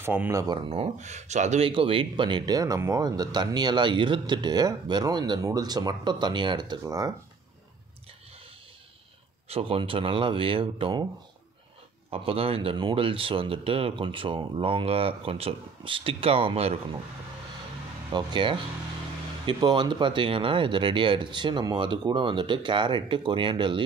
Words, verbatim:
ஃபார்மில் வரணும். ஸோ அது வரைக்கும் வெயிட் பண்ணிவிட்டு நம்ம இந்த தண்ணியெல்லாம் இருத்துட்டு வெறும் இந்த நூடுல்ஸை மட்டும் தனியாக எடுத்துக்கலாம். ஸோ கொஞ்சம் நல்லா வேகட்டும். அப்போ தான் இந்த நூடுல்ஸ் வந்துட்டு கொஞ்சம் லாங்காக கொஞ்சம் ஸ்டிக் ஆகாமல் இருக்கணும். ஓகே, இப்போ வந்து பார்த்திங்கன்னா இது ரெடி ஆகிடுச்சு. நம்ம அது கூட வந்துட்டு கேரட்டு, கொரியாண்டர்